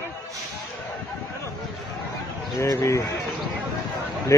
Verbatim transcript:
ये भी